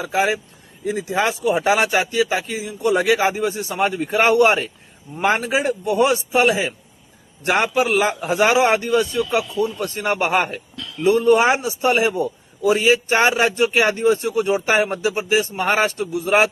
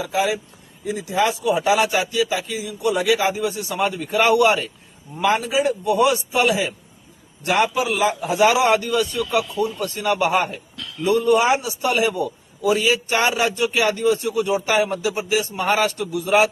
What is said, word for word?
सरकार इन इतिहास को हटाना चाहती है ताकि इनको लगे कि आदिवासी समाज बिखरा हुआ रहे। मानगढ़ वो स्थल है जहां पर हजारों आदिवासियों का खून पसीना बहा है, लूलुहान स्थल है वो, और ये चार राज्यों के आदिवासियों को जोड़ता है, मध्य प्रदेश, महाराष्ट्र, गुजरात